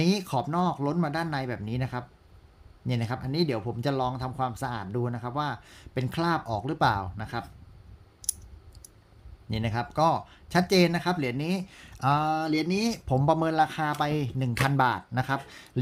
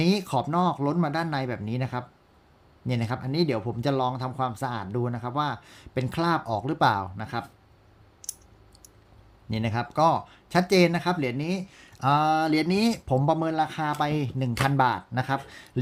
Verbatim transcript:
นี้ขอบนอกล้นมาด้านในแบบนี้นะครับเนี่ยนะครับอันนี้เดี๋ยวผมจะลองทำความสะอาดดูนะครับว่าเป็นคราบออกหรือเปล่านะครับนี่นะครับก็ชัดเจนนะครับเหรียญนี้เหรียญนี้ผมประเมินราคาไป หนึ่งพัน บาทนะครับ